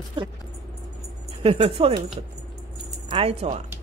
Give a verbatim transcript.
손에 묻혔다. 아이 좋아.